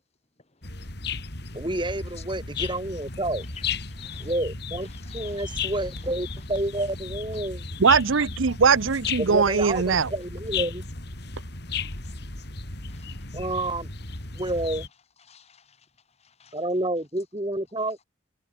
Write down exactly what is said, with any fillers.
we able to wait to get on here and talk. Yeah, don't you sweat. Why Drake keep why Drake keep going in and out? Um, well, I don't know. Drake, you want to talk?